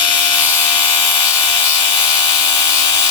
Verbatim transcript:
(no speech)